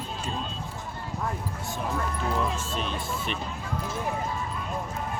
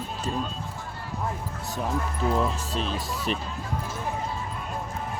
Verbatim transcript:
สามตัวสี่สิบ